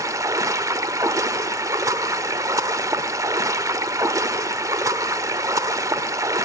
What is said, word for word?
(no speech)